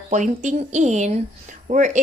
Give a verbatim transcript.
pointing in, we're